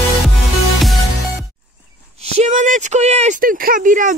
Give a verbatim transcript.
Siemaneczko, ja jestem Kabira.